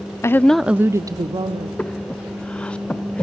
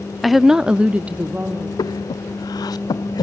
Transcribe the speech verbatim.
I have not alluded to the wrong.